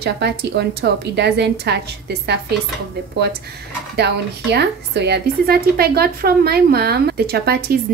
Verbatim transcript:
chapati on top, it doesn't touch the surface of the pot down here. So yeah, this is a tip I got from my mom. The chapatis